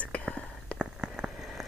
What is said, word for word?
Good.